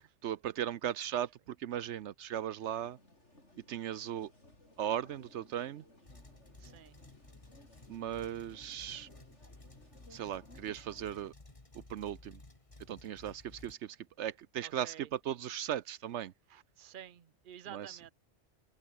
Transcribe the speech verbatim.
Tu, para ti era um bocado chato porque imagina, tu chegavas lá e tinhas o, a ordem do teu treino, sim, mas sei lá, querias fazer o penúltimo, então tinhas que dar skip, skip, skip, skip. É que tens que okay. dar skip a todos os sets também. Sim, exatamente. É assim.